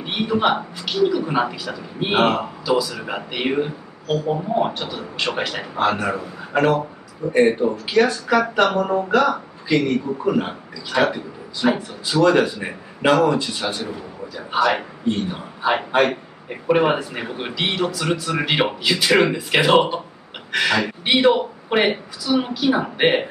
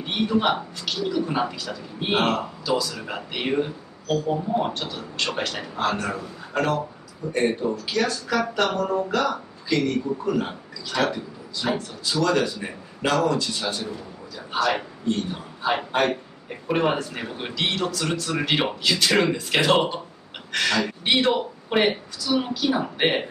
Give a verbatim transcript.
リードが吹きにくくなってきた時にどうするかっていう方法もちょっとご紹介したいと思います。あ、なるほど。あの、えーと、吹きやすかったものが吹きにくくなってきたということですね。はい、そうです。すごいですね。長持ちさせる方法じゃないですか。はい、いいな。はい。はい。これはですね、僕リードツルツル理論って言ってるんですけど、はい、リードこれ普通の木なので